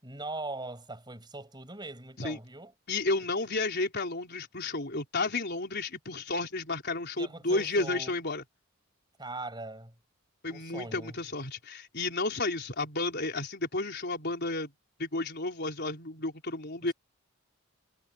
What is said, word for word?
Nossa, foi sortudo mesmo, Sim. então, viu? E eu não viajei pra Londres pro show. Eu tava em Londres e, por sorte, eles marcaram um E show aconteceu o dois dias antes de eu ir show. embora. Cara, Foi o muita, muita sonho. sorte. E não só isso, a banda, assim, depois do show, a banda brigou de novo, o Ozzy Osbourne brigou com todo mundo.